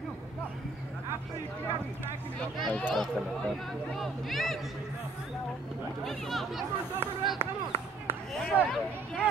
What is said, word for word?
Come on.